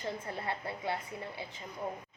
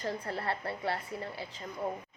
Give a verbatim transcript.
sa lahat ng klase ng H M O.